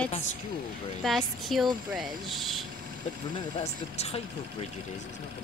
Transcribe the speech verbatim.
Bascule Bridge. Bascule Bridge. But remember, that's the type of bridge it is. It's not the